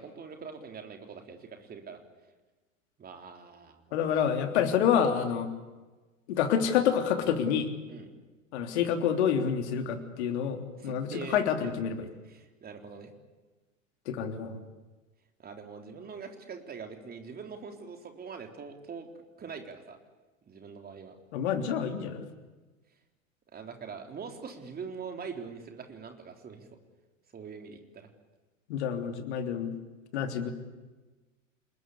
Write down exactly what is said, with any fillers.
本当にろくなことにならないことだけは自覚してるから。まあ。だからやっぱりそれはあの学知化とか書くときに、うん、あの性格をどういうふうにするかっていうのを、まあ、学知化書いた後に決めればいい。なるほどね。って感じも。あ、でも自分の学知化自体が別に自分の本質とそこまで遠くないからさ、自分の場合は。あ、まあじゃあいいんじゃない？あ、だからもう少し自分をマイルドにするだけでなんとかするにそう。そういう意味で言ったら。じゃあマイルドな自分。